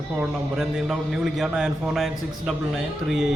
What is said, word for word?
Phone number. എന്തെങ്കിലും ഡൗട്ടിനെ വിളിക്കാം. Nine four nine six double nine three eight